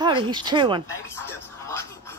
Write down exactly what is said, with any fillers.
Howdy, he's chewing.